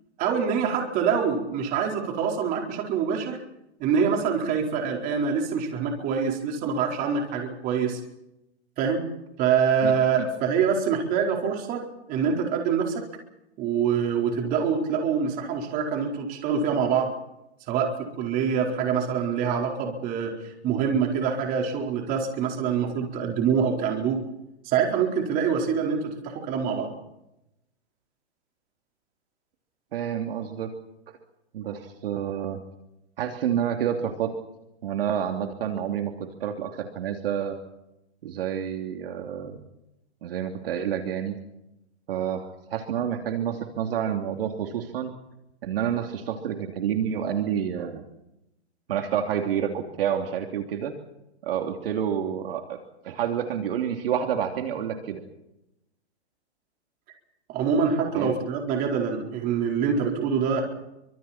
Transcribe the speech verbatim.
أو إن هي حتى لو مش عايزة تتواصل معاك بشكل مباشر، إن هي مثلًا خايفة، قلقانة، لسه مش فاهماك كويس، لسه ما تعرفش عنك حاجة كويس، فاهم؟ ف فهي بس محتاجة فرصة إن أنت تقدّم نَفْسك و وتبدأوا تلاقوا مساحة مشتركة إن أنتم تشتغلوا فيها مع بعض، سواء في الكلية في حاجة مثلًا ليها علاقة بمهمة كده، حاجة شغل task مثلًا المفروض تقدّموه أو تعملوه، ساعتها ممكن تلاقي وسيلة إن أنتم تفتحوا كلام مع بعض. فاهم قصدك، بس آه، حاسس إن أنا كده اترفضت. وأنا عامة عمري ما كنت الطرف الأكثر حماسة زي زي ما كنت قايل لك يعني. فحاسس إن أنا محتاج إن أصرف نظر عن الموضوع، خصوصا إن أنا نفس الشخص اللي كان كلمني وقال لي مالكش دعوة بحاجة غيرك وبتاع ومش عارف إيه وكده. آه، قلت له آه، الحد ده كان بيقول لي إن في واحدة بعتني أقول لك كده. عمومًا حتى لو فاهم؟ افترضنا جدلًا إن اللي أنت بتقوله ده